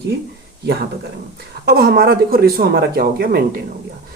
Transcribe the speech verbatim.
कि यहाँ पे करेंगे। अब हमारा देखो रेशो हमारा क्या हो गया, मेंटेन हो गया।